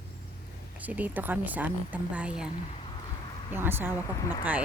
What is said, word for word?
Kasi dito kami sa aming tambayan. Yung asawa ko kumakain